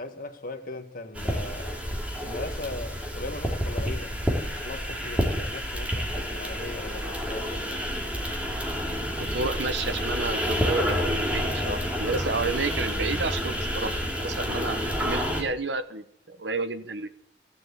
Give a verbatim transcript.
عايز اسالك سؤال كده، انت ال- المدرسه قريبه منك ولا بعيده؟ والله الطفل اللي في المدرسة كنت بروح ماشي عشان انا المدرسه الاولانيه كانت بعيده عشان كنت بروح، بس انا كملت فيها دي بقى كانت قريبه جدا مني.